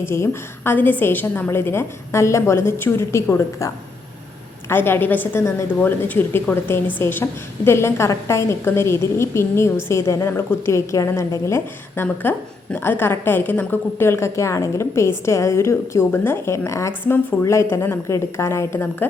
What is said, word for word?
ചെയ്യും. അതിനുശേഷം നമ്മളിതിനെ നല്ല പോലെ ഒന്ന് ചുരുട്ടി കൊടുക്കുക. അതിൻ്റെ അടിവശത്ത് നിന്ന് ഇതുപോലെ ഒന്ന് ചുരുട്ടി കൊടുത്തതിന് ശേഷം ഇതെല്ലാം കറക്റ്റായി നിൽക്കുന്ന രീതിയിൽ ഈ പിന്ന് യൂസ് ചെയ്ത് തന്നെ നമ്മൾ കുത്തി വെക്കുകയാണെന്നുണ്ടെങ്കിൽ നമുക്ക് അത് കറക്റ്റായിരിക്കും. നമുക്ക് കുട്ടികൾക്കൊക്കെ ആണെങ്കിലും പേസ്റ്റ് ഒരു ക്യൂബിൽ നിന്ന് മാക്സിമം ഫുള്ളായി തന്നെ നമുക്ക് എടുക്കാനായിട്ട് നമുക്ക്